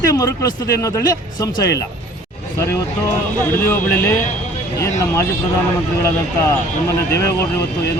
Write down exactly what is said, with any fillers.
ಮತ್ತೆ ಮರುಕಳಿಸ್ತದೆ ಅನ್ನೋದರಲ್ಲಿ ಸಂಶಯ ಇಲ್ಲ ಸರ್. ಇವತ್ತು ಬಿಡದಿ ಹೋಬಳಿಯಲ್ಲಿ ಏನು ನಮ್ಮ ಮಾಜಿ ಪ್ರಧಾನಮಂತ್ರಿಗಳಾದಂಥ ನಮ್ಮನ್ನ ದೇವೇಗೌಡರು ಇವತ್ತು ಏನು